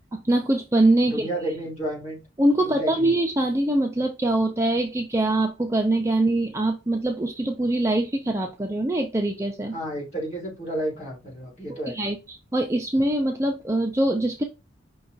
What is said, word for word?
अपना कुछ बनने के दुनिया लिए। देखने, एंजॉयमेंट। उनको ठीक है पता कि भी नहीं? है शादी का मतलब क्या होता है, कि क्या आपको करना है क्या नहीं, आप मतलब उसकी तो पूरी लाइफ ही खराब कर रहे हो ना एक तरीके से। हाँ, एक तरीके से पूरा लाइफ खराब कर रहे हो आप, ये तो पूरी है। लाइफ। और इसमें मतलब अ, जो जिसके